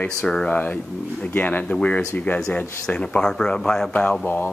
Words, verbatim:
Or uh, again at the Weirs, you guys edged Santa Barbara by a bow ball.